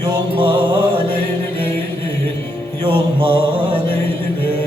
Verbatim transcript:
Yolma leyli leyli, yolma leyli leyli.